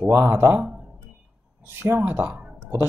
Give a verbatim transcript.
좋아하다, 수영하다 보다